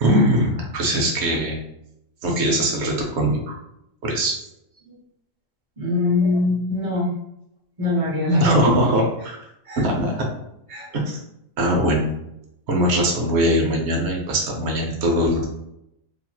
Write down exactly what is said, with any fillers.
Mm, Pues es que no quieres hacer el reto conmigo, por eso. Mm, no, no lo haría, la verdad. Ah, bueno, con más razón voy a ir mañana y pasado mañana todo el